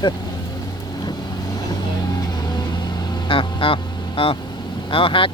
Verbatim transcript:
เอาเอาเอาเอาหัก